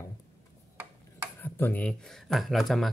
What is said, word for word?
ตัวนี้อ่ะเราจะมา